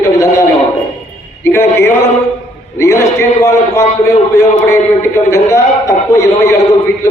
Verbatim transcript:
విధంగానే ఉంటాయి. ఇక్కడ కేవలం రియల్ ఎస్టేట్ వాళ్ళకు మాత్రమే ఉపయోగపడేటువంటి విధంగా తక్కువ ఇరవై అడుగుల ఫీట్లు